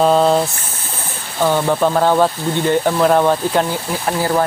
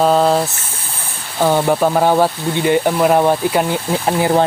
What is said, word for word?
uh, uh, Bapak merawat budidaya uh, merawat ikan nirwana